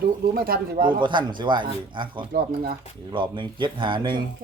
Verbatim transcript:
ดูดูไม่ทันสิว่าดูบ่ทันสิว่าอีกอ่ะก่อนอีกรอบนึงอ่ะอีกรอบนึงเจ็ดหาหนึ่ง